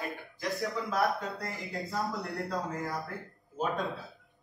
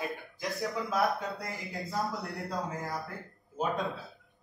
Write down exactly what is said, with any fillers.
जैसे अपन बात करते हैं, एक एग्जांपल ले लेता हूं मैं यहाँ पे वाटर का।